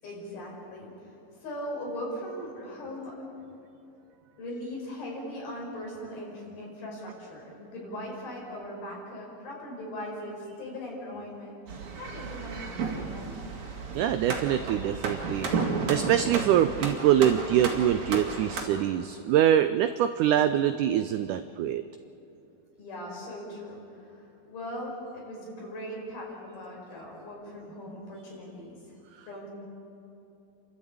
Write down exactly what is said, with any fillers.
Exactly. So work from home relieves heavily on personal in- infrastructure. Good Wi-Fi, power backup, proper devices, stable environment. That become a big plus. Yeah, definitely, definitely. Especially for people in tier two and tier three cities where network reliability isn't that great. Yeah, so true. Well, it was great talking about uh, work from home opportunities. Don't